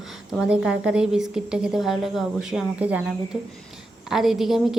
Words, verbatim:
তোমাদের কার কার এই বিস্কিটটা খেতে ভালো লাগে অবশ্যই আমাকে জানাবে। তো আর এদিকে আমি